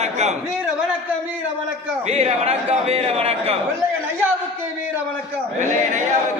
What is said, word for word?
வீர வணக்கம் வீர வணக்கம் வீர வணக்கம் வீர வணக்கம் வெள்ளையன் ஐயாவுக்கு வீர வணக்கம் வெள்ளையன் ஐயாவுக்கு